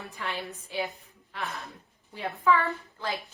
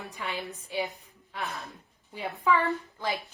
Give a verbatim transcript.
Sometimes if um, we have a farm, like